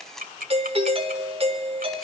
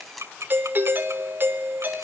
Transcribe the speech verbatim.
(no speech)